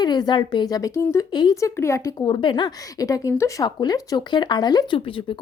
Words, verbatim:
Result পেয়ে যাবে। কিন্তু এই যে ক্রিয়াটি করবে না, এটা কিন্তু সকলের চোখের আড়ালে চুপি চুপি